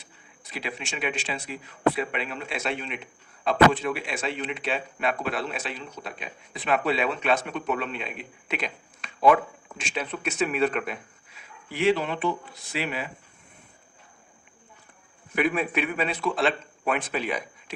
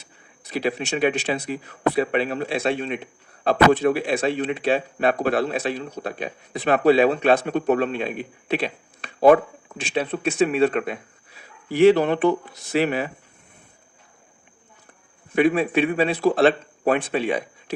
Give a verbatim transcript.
इसकी डेफिनेशन क्या है डिस्टेंस की, उसके बाद पढ़ेंगे हम लोग एसआई यूनिट। आप सोच रहे होगे एसआई यूनिट क्या है, मैं आपको बता दूंगा एसआई यूनिट होता क्या है, जिसमें आपको इलेवंथ क्लास में कोई प्रॉब्लम नहीं आएगी, ठीक है। और डिस्टेंस को किससे मेजर करते हैं, ये दोनों तो सेम है, फिर भी फिर भी मैंने इसको अलग पॉइंट्स पे लिया है, ठीक है।